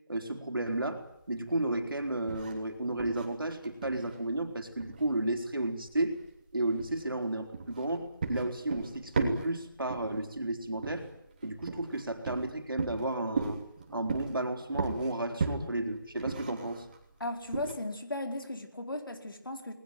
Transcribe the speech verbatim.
euh, ce problème-là, mais du coup on aurait quand même euh, on aurait, on aurait les avantages et pas les inconvénients, parce que du coup on le laisserait au lycée, et au lycée c'est là où on est un peu plus grand, là aussi on s'exprime plus par euh, le style vestimentaire, et du coup je trouve que ça permettrait quand même d'avoir un, un bon balancement, un bon ratio entre les deux. Je sais pas ce que tu en penses. Alors tu vois, c'est une super idée ce que tu proposes, parce que je pense que